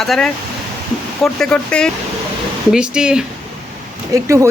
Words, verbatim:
বাজারে করতে করতে বৃষ্টি একটু